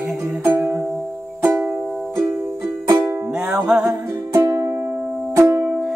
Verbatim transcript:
Now I